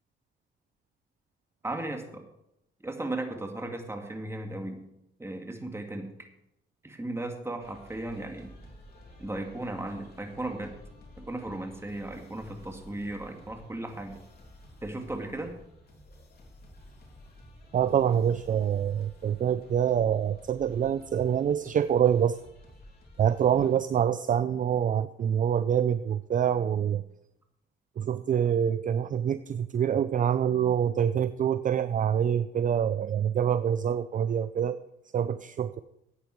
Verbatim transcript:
عامل ايه يا اسطى؟ يا اسطى امبارح كنت اتفرج يا اسطى على فيلم جامد قوي. آه، اسمه تايتانيك. الفيلم ده يا اسطى حرفيا يعني ده ايقونه يا معلم، ايقونه بجد. ايقونه في الرومانسيه، ايقونه في التصوير، ايقونه في كل حاجه. انت شفته قبل كده؟ اه طبعا يا باشا. تايتانيك ده تصدق بالله انا لسه انا أنا لسه شايفه قريب اصلا. يعني طول عمري بسمع بس عنه وعارف ان هو جامد وبتاع و- وشفت كان احمد مكي في الكبير قوي كان عامل له تايتانيك اتنين واتريق عليه وكده، يعني جابها بهزار وكوميديا وكده، بس انا ما كنتش شفته.